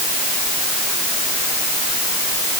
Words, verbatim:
(no speech)